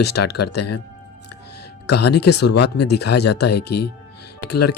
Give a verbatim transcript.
Start करते हैं। कहानी के शुरुआत में दिखाया जाता है कि एक लड़के